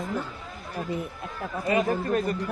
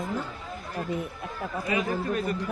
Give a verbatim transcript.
তবে একটা কথাই বলবো বন্ধুরা,